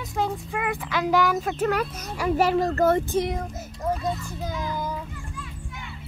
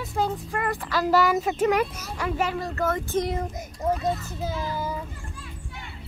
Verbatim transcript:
swings first, and then for two minutes, and then we'll go to we'll go to the